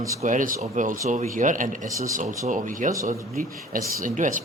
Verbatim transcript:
square is over also over here and s is also over here, so it will be s into s